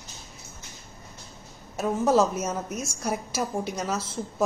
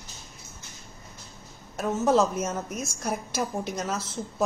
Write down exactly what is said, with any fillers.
ரொம்ப லவ்லியான பீஸ். கரெக்டாக போட்டிங்கன்னா சூப்பர்.